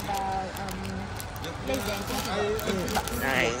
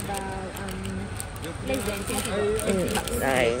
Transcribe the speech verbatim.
và um, đây là ừ, này